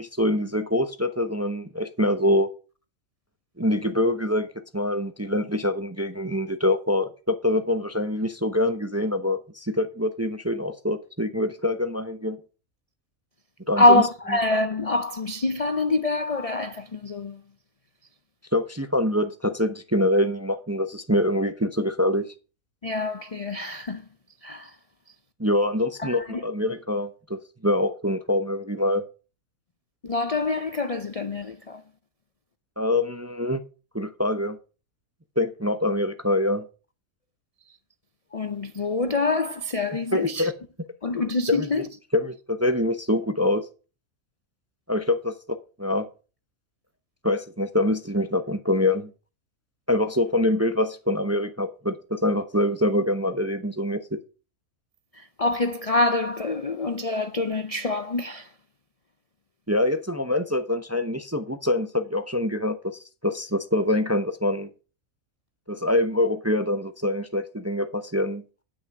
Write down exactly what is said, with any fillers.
nicht so in diese Großstädte, sondern echt mehr so in die Gebirge, sage ich jetzt mal, und die ländlicheren Gegenden, die Dörfer. Ich glaube, da wird man wahrscheinlich nicht so gern gesehen, aber es sieht halt übertrieben schön aus dort. Deswegen würde ich da gerne mal hingehen. Und ansonsten, auch, ähm, auch zum Skifahren in die Berge oder einfach nur so? Ich glaube, Skifahren würde ich tatsächlich generell nie machen. Das ist mir irgendwie viel zu gefährlich. Ja, okay. Ja, ansonsten noch mit Amerika. Das wäre auch so ein Traum irgendwie mal. Nordamerika oder Südamerika? Ähm, gute Frage. Ich denke Nordamerika, ja. Und wo das? Das ist ja riesig und unterschiedlich. Ich kenne mich, kenn mich tatsächlich nicht so gut aus. Aber ich glaube, das ist doch, ja, ich weiß jetzt nicht, da müsste ich mich noch informieren. Einfach so von dem Bild, was ich von Amerika habe, würde ich das einfach selber, selber gerne mal erleben, so mäßig. Auch jetzt gerade unter Donald Trump. Ja, jetzt im Moment soll es anscheinend nicht so gut sein. Das habe ich auch schon gehört, dass das da sein kann, dass man, dass einem Europäer dann sozusagen schlechte Dinge passieren.